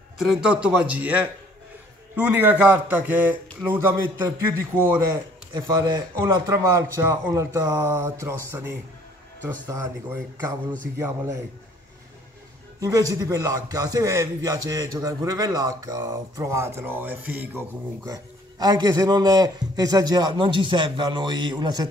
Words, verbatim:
trentotto magie. L'unica carta che l'ho voluta mettere più di cuore e fare o un'altra Malcia o un'altra Trostani, Trostani, come cavolo si chiama lei, invece di Pellacca. Se vi piace giocare pure Pellacca, provatelo, è figo comunque, anche se non è esagerato, non ci serve a noi una